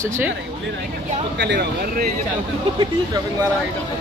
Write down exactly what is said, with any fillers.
shopping वाला